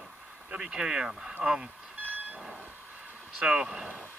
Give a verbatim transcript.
W K M. Um, so